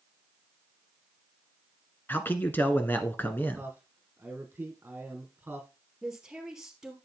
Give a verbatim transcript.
How can you tell when that will come in? Puff. I repeat, I am Puff. Miss Terry stooped